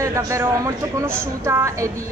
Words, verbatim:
davvero molto conosciuta e di